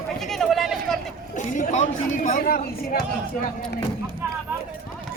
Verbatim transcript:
Sige, nawala na si Kartik. Sinipaw, sinipaw. Sira, sira, sira.